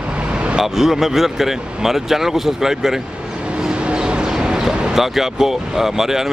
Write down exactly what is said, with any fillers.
आप ज़रूर हमें विजिट करें, हमारे चैनल को सब्सक्राइब करें ताकि आपको हमारे आने